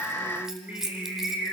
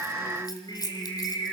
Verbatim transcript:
(no speech)